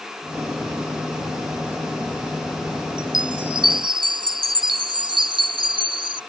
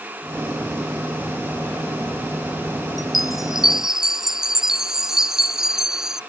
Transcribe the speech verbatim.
(no speech)